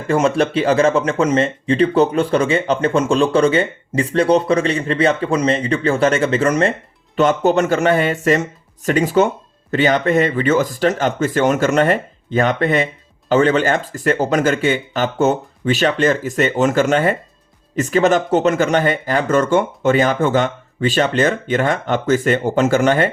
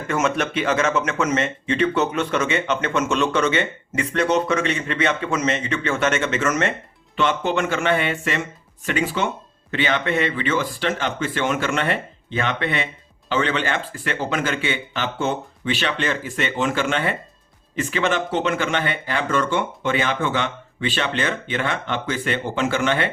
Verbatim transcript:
हो, मतलब कि अगर आप अपने फोन में यूट्यूब को क्लोज करोगे, अपने फोन को लॉक करोगे, डिस्प्ले को ऑफ करोगे, लेकिन फिर भी आपके फोन में यूट्यूब प्ले होता रहेगा बैकग्राउंड में, तो आपको ओपन करना है सेम सेटिंग्स को। फिर यहाँ पे है वीडियो असिस्टेंट, आपको इसे ऑन करना है। यहाँ पे है अवेलेबल ऐप्स, इसे ओपन करके आपको विशा प्लेयर इसे ऑन करना है। इसके बाद आपको ओपन करना है ऐप ड्रॉअर को और यहाँ पे होगा विशा प्लेयर, ये रहा, आपको इसे ओपन करना है।